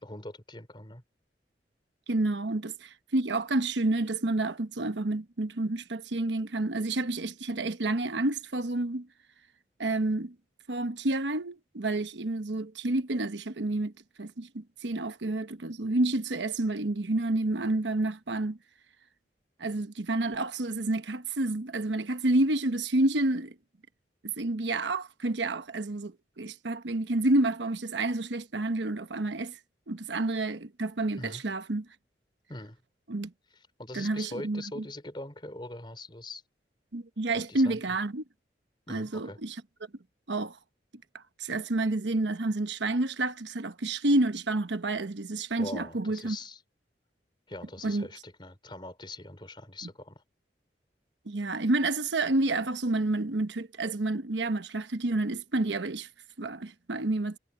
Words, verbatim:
runterdotieren kann, ne? Genau, und das finde ich auch ganz schön, ne, dass man da ab und zu einfach mit, mit Hunden spazieren gehen kann. Also ich habe mich echt, ich hatte echt lange Angst vor so einem, ähm, vor einem Tierheim, weil ich eben so tierlieb bin. Also ich habe irgendwie mit, weiß nicht, mit zehn aufgehört oder so Hühnchen zu essen, weil eben die Hühner nebenan beim Nachbarn, also die waren dann auch so, es ist eine Katze, also meine Katze liebe ich und das Hühnchen ist irgendwie ja auch, könnte ja auch, also so, ich hat mir irgendwie keinen Sinn gemacht, warum ich das eine so schlecht behandle und auf einmal esse und das andere darf bei mir im Bett Mhm. schlafen. Mhm. Und Und das dann ist habe bis ich heute so, irgendwann, dieser Gedanke, oder hast du das ja, durch ich die bin Seite? vegan. Mhm, Also okay. ich habe dann auch das erste Mal gesehen, da haben sie ein Schwein geschlachtet, das hat auch geschrien und ich war noch dabei, als sie dieses Schweinchen Wow, das abgeholt haben. ist, ja, das ist Und heftig, ne? Traumatisierend wahrscheinlich sogar, ne? ja, ich meine, es ist ja irgendwie einfach so, man, man, man tötet, also man, ja, man schlachtet die und dann isst man die, aber ich war, ich war irgendwie immer